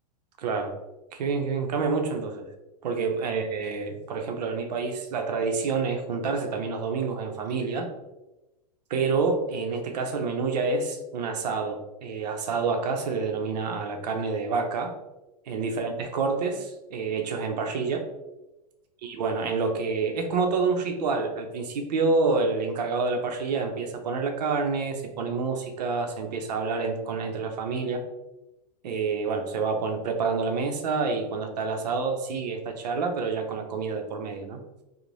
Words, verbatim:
Claro, qué bien, qué bien. Cambia mucho entonces. Porque, eh, por ejemplo, en mi país la tradición es juntarse también los domingos en familia, pero en este caso el menú ya es un asado. Eh, asado acá se le denomina a la carne de vaca en diferentes cortes, eh, hechos en parrilla. Y bueno, en lo que es como todo un ritual. Al principio el encargado de la parrilla empieza a poner la carne, se pone música, se empieza a hablar en- con, entre la familia. Eh, bueno, se va pon- preparando la mesa y cuando está el asado sigue esta charla, pero ya con la comida de por medio, ¿no?